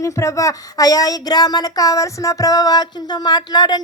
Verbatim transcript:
ప్రభా అయా ఈ గ్రామానికి కావాల్సిన ప్రభా వాక్యంతో మాట్లాడండి